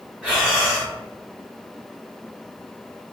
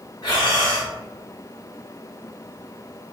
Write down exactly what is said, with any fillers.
(no speech)